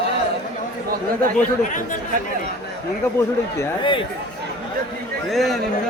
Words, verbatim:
ನನಗೆ ಬೋಸು ಡುತ್ತೆ ನನಗೆ ಬೋಸು ಡುತ್ತೆ ಏ ನಿಮ್ಮ